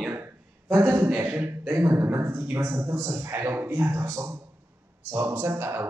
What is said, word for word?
فانت في الاخر دايما لما انت تيجي مثلا تخسر في حاجه ودي هتحصل سواء مسابقه او